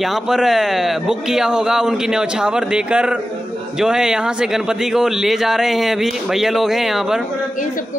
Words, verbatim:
यहाँ पर बुक किया होगा उनकी न्यौछावर देकर जो है यहाँ से गणपति को ले जा रहे हैं। अभी भैया लोग हैं यहाँ पर।